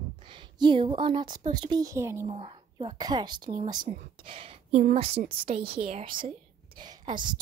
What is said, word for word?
You are not supposed to be here anymore. You are cursed, and you mustn't, you mustn't stay here. So, as